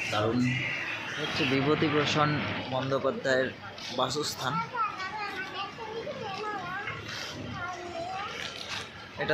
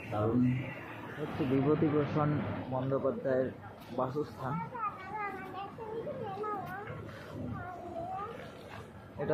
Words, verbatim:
দারুণ হচ্ছে বিভূতিভূষণ বন্দ্যোপাধ্যায়ের বাসস্থান।